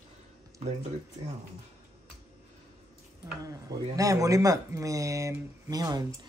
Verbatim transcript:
blender එකේ නෑ මුලින්ම මේ මෙහෙම